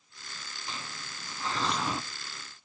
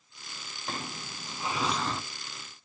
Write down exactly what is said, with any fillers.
(no speech)